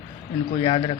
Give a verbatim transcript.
इनको याद रख